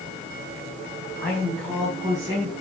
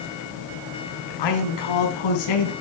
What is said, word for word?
I am called Jose